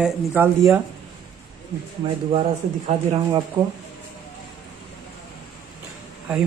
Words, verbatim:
निकाल दिया। मैं दोबारा से दिखा दे रहा हूँ आपको।